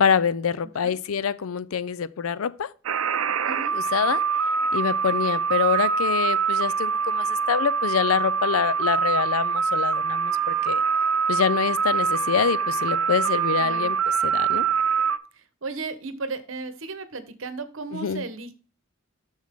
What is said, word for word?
para vender ropa. Ahí sí era como un tianguis de pura ropa Ujú. usada y me ponía, pero ahora que, pues, ya estoy un poco más estable, pues, ya la ropa la la regalamos o la donamos porque, pues, ya no hay esta necesidad y, pues, si le puede servir a alguien, Claro. pues, se da, ¿no? Oye, y por e eh, sígueme platicando, ¿cómo se Ujú. eli